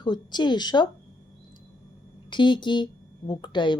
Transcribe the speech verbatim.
হচ্ছে এসব? ঠিকই মুখটা